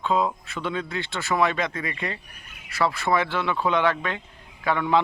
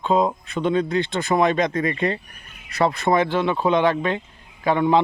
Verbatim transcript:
শুধু নির্দিষ্ট সময় ব্যতি রেখে সব সময়ের জন্য খোলা রাখবে, কারণ